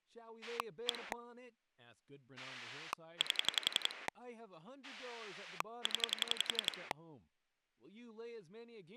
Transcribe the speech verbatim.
Shall we lay a bet upon it? Asked Gudbrand on the hillside. I have a hundred dollars at the bottom of my chest at home. Will you lay as many again?